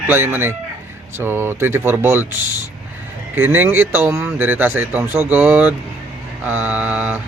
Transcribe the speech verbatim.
supply man eh. So twenty-four volts. Kining itom direta sa itom so good. Uh,